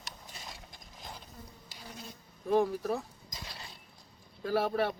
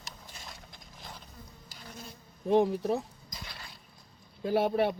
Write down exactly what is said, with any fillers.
જો મિત્રો પહેલાં આપણે